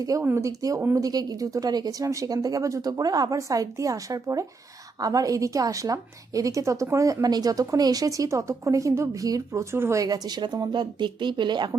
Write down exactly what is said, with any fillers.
থেকে অন্য দিক দিয়ে অন্য দিকে জুতোটা রেখেছিলাম, সেখান থেকে আবার জুতো পরে আবার সাইড দিয়ে আসার পরে আবার এদিকে আসলাম। এদিকে ততক্ষণে মানে যতক্ষণে এসেছি ততক্ষণে কিন্তু ভিড় প্রচুর হয়ে গেছে, সেটা তোমরা দেখতেই পেলে। এখন